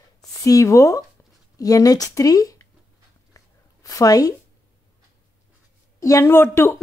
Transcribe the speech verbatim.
C O N H three five N O two